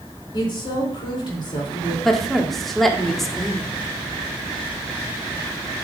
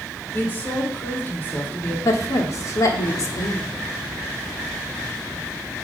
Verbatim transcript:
He'd so proved himself to be a... But first, let me explain.